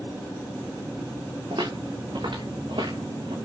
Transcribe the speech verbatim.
(no speech)